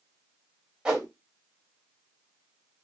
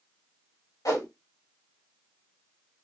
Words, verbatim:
(no speech)